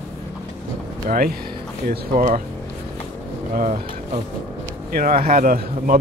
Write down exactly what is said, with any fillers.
right? Is for, uh, a, you know, I had a mother